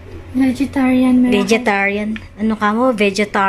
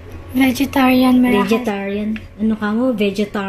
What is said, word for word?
Vegetarian meron. Vegetarian. Ano ka mo? Vegetarian.